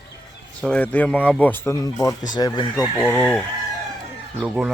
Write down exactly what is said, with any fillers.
So ito yung mga Boston forty-seven ko, puro lugo na.